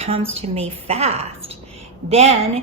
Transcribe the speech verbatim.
comes to me fast, then